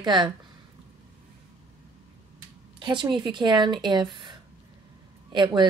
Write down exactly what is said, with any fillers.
a Catch Me If You Can if it was